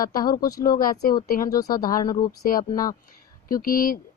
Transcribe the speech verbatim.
आता है। और कुछ लोग ऐसे होते हैं जो साधारण रूप से अपना, क्योंकि